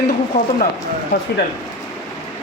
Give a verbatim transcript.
কিন্তু খুব খতরনাক হসপিটাল।